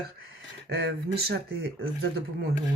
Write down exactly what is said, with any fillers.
вмішати за допомогою